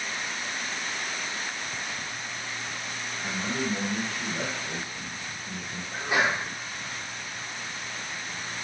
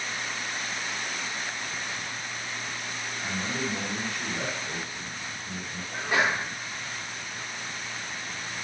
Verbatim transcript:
On Monday morning she left Boise to commit an hour.